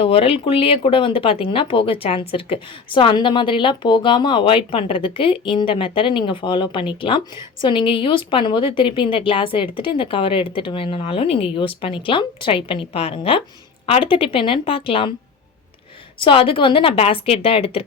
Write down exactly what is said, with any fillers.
உரலுக்குள்ளேயே கூட வந்து பார்த்திங்கன்னா போக சான்ஸ் இருக்குது. ஸோ அந்த மாதிரிலாம் போகாமல் அவாய்ட் பண்ணுறதுக்கு இந்த மெத்தடை நீங்கள் ஃபாலோ பண்ணிக்கலாம். ஸோ நீங்கள் யூஸ் பண்ணும்போது திருப்பி இந்த கிளாஸை எடுத்துகிட்டு இந்த கவரை எடுத்துகிட்டு வேணுனாலும் நீங்கள் யூஸ் பண்ணிக்கலாம். ட்ரை பண்ணி பாருங்கள். அடுத்த டிப் என்னன்னு பார்க்கலாம். ஸோ அதுக்கு வந்து நான் பேஸ்கெட் தான் எடுத்திருக்கேன்.